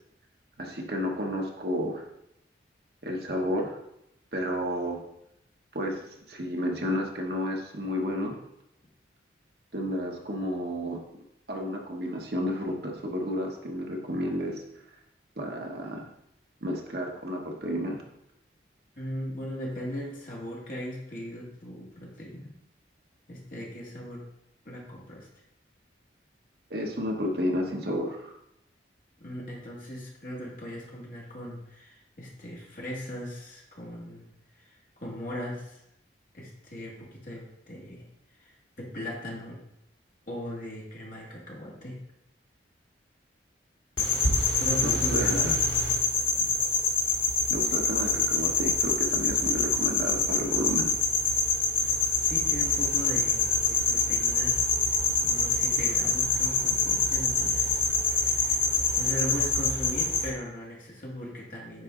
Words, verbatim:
así que no conozco el sabor, pero pues si mencionas que no es muy bueno, tendrás como alguna combinación de frutas o verduras que me recomiendes para mezclar con la proteína. Mm, bueno, depende del sabor que hayas pedido tu proteína. Este, ¿de qué sabor la compraste? Es una proteína sin sabor. Mm, entonces creo que lo podías combinar con este, fresas, con, con moras, este, un poquito de, de, de plátano o de crema de cacahuate. Una proteína. Me gusta la crema de cacahuate y creo que también es muy recomendada para el volumen. Sí, tiene un poco de, de proteína, unos siete gramos creo por porción, entonces no se lo puedes consumir, pero no en exceso porque también